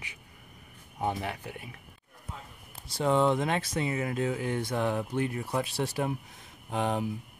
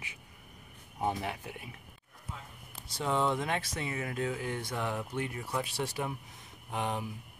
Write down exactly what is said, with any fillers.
on that fitting. So the next thing you're going to do is uh, bleed your clutch system. Um,